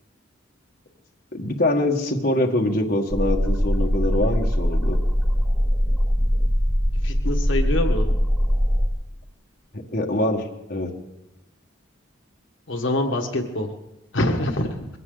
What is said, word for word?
Bir tane spor yapabilecek olsan hayatın sonuna kadar o hangisi olurdu? Fitness sayılıyor mu? E, var. Evet. O zaman basketbol.